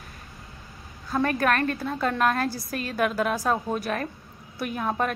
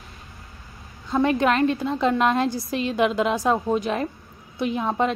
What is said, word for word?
हमें ग्राइंड इतना करना है जिससे ये दरदरा सा हो जाए। तो यहाँ पर